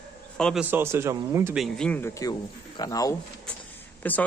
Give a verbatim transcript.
Fala pessoal, seja muito bem-vindo aqui ao canal. Pessoal,